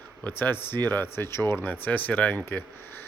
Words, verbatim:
Оця сіра, це чорне, це сіреньке.